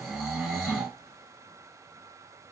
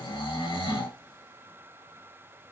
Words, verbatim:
(no speech)